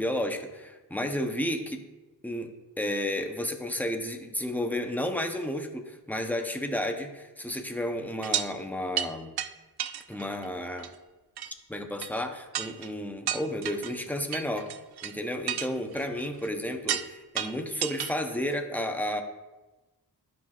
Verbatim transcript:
biológica. Mas eu vi que é, você consegue des desenvolver não mais o músculo, mas a atividade, se você tiver uma... uma, uma como é que eu posso falar? Um, um, oh meu Deus, um descanso menor, entendeu? Então, pra mim, por exemplo, é muito sobre fazer a, a